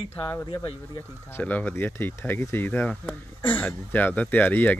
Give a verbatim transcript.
ਠੀਕ ਠਾਕ ਵਧੀਆ ਭਾਈ ਵਧੀਆ ਠੀਕ ਠਾਕ ਚਲੋ ਵਧੀਆ ਠੀਕ ਠਾਕ ਹੀ ਚਾਹੀਦਾ ਅੱਜ ਜਾਬ ਦਾ ਤਿਆਰੀ ਹੈ